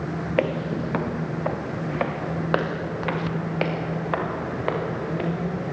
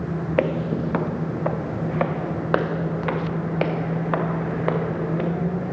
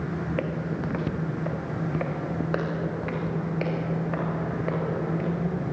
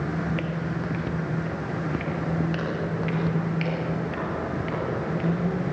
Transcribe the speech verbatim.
(no speech)